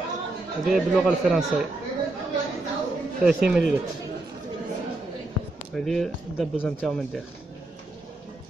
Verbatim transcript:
هذه باللغة الفرنسية ثلاثين مليلتر. هذه الدبوزة نتاعو من الداخل.